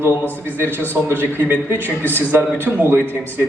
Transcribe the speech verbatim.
olması bizler için son derece kıymetli. Çünkü sizler bütün Muğla'yı temsil ediyorsunuz.